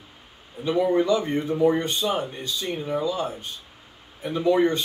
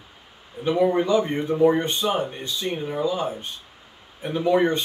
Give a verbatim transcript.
And the more we love you, the more your Son is seen in our lives. And the more your